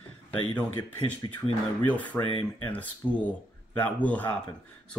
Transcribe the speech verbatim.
that you don't get pinched between the real frame and the spool. That will happen. So